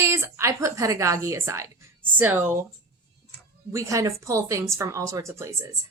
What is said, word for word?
I put pedagogy aside. So we kind of pull things from all sorts of places.